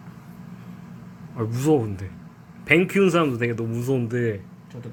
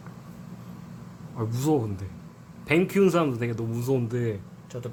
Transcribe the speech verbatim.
아 무서워. 근데 뱅 키우는 사람도 되게 너무 무서운데